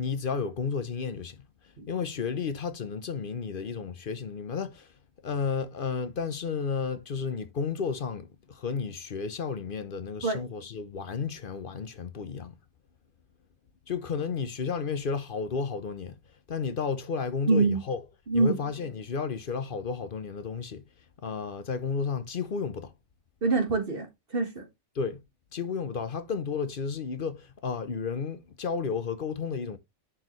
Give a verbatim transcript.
你只要有工作经验就行了，因为学历它只能证明你的一种学习能力嘛。但呃呃，但是呢，就是你工作上和你学校里面的那个生对，活是完全完全不一样的。就可能你学校里面学了好多好多年，但你到出来工作以嗯后，你会嗯，发现你学校里学了好多好多年的东西，呃，在工作上几乎用不到。有点脱节，确实。对，几乎用不到。它更多的其实是一个啊、呃与人交流和沟通的一种